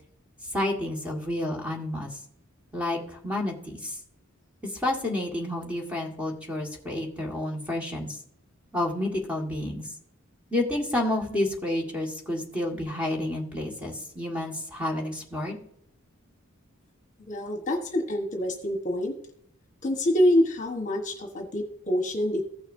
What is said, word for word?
sightings of real animals, like manatees. It's fascinating how different cultures create their own versions of mythical beings. Do you think some of these creatures could still be hiding in places humans haven't explored? Well, that's an interesting point. Considering how much of a deep ocean it